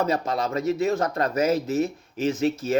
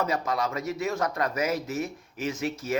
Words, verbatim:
a palavra de Deus através de Ezequiel